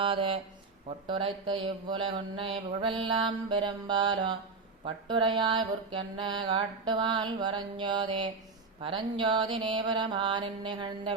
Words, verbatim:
பொட்டுரைத்த இவ்வுலகுன்னை புகழெல்லாம் பெரும்பாலும் பட்டுரையாய் புற்கென்ன காட்டுவாள் பரஞ்சோதி பரஞ்சோதி நேபரமானின் நிகழ்ந்த